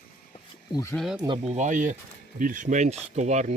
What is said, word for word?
вже набуває більш-менш товарну